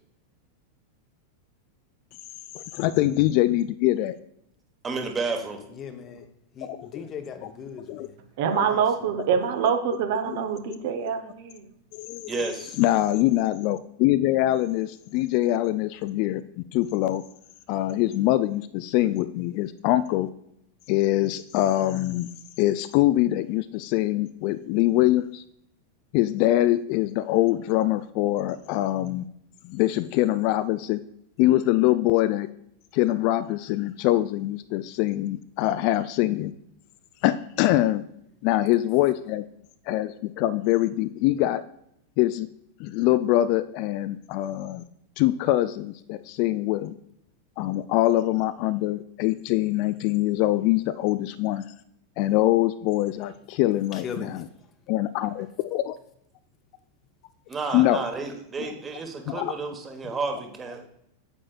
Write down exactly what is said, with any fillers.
I think D J need to get that. I'm in the bathroom. Yeah, man. He, D J got the goods, man. Am I local? Am I local? Because I don't know who D J Allen is. Yes. Nah, you're not local. D J Allen is D J Allen is from here, from Tupelo. Uh, his mother used to sing with me. His uncle is um, is Scooby that used to sing with Lee Williams. His dad is the old drummer for um, Bishop Kenneth Robinson. He was the little boy that Kenneth Robinson and Chosen used to sing, uh, have singing. Now his voice has, has become very deep. He got his little brother and uh, two cousins that sing with him. Um, all of them are under eighteen, nineteen years old. He's the oldest one. And those boys are killing right killing. now. And I, Nah, no. nah, they, they, they, it's a clip of them singing Harvey Camp.